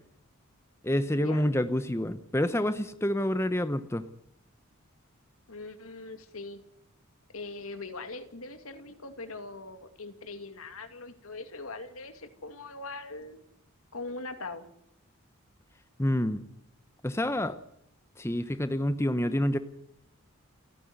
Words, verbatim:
Eh, sería como Ya. un jacuzzi, weón. Pero esa agua sí siento que me aburriría pronto. Mm, sí. Eh, igual e- debe ser rico, pero entre llenarlo y todo eso, igual debe ser como igual, como un atado. Mm. O sea, sí, fíjate que un tío mío tiene un jacuzzi.